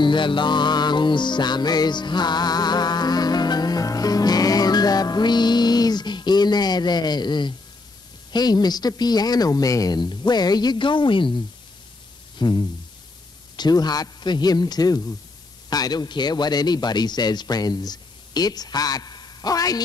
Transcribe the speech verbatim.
The long summer's hot, and the breeze in that, uh... Hey, Mister Piano Man, where are you going? Hmm, too hot for him, too. I don't care what anybody says, friends. It's hot. Oh, I need